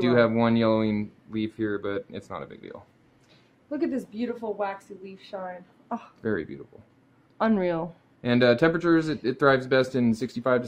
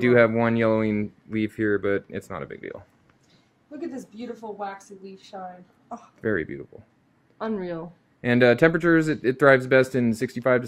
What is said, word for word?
do have one yellowing leaf here, but it's not a big deal. Look at this beautiful waxy leaf shine. Oh. Very beautiful. Unreal. And uh, temperatures, it, it thrives best in sixty-five to